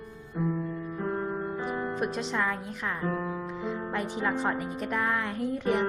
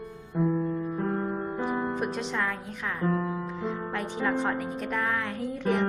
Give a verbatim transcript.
ฝึกช้าๆอย่างนี้ค่ะไปทีละคอร์ดอย่างนี้ก็ได้ให้เรียง